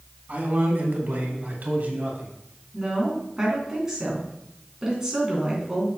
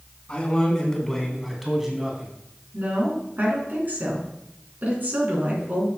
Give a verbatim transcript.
I am in the blame. I told you nothing. No, I don't think so. But it's so delightful.